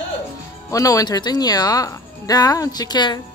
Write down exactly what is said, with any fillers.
Ô, não, entretenha. Dá, te quer.